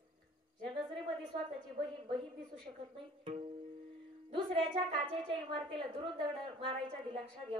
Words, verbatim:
ज्या नजरेमध्ये स्वतःची बहीण बहीण दिसू शकत नाही, दुसऱ्याच्या काचेच्या इमारतीला दुरून दगड मारायच्या आधी लक्षात घ्या